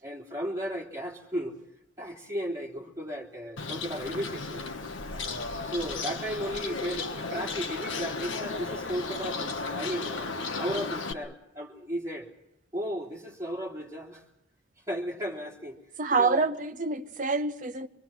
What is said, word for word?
And from there I catch one taxi and I go to that uh, Kolkata railway station. So that time only he said, traffic, this is Kolkata, I mean, Howrah Bridge, sir. He said, oh, this is Howrah Bridge. Like that I'm asking. So Howrah Bridge in itself is a